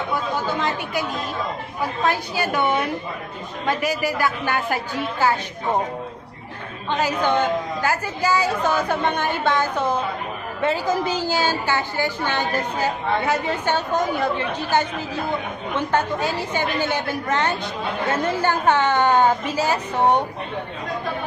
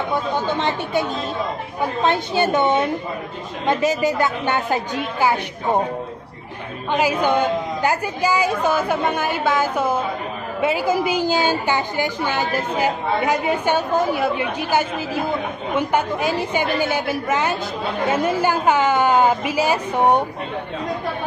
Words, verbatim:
Tapos automatically, pag punch niya doon, madededuct na sa GCash ko. Okay, so that's it guys. So sa mga iba, so very convenient, cashless na. Just you have your cell phone, you have your GCash with you. Punta to any seven eleven branch. Ganun lang ka bilis. So